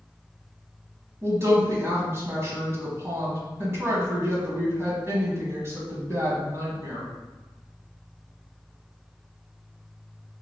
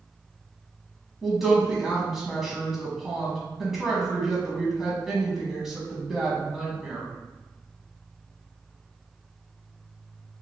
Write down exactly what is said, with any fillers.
We'll dump the Atom Smasher into the pond and try and forget that we've had anything except a bad nightmare.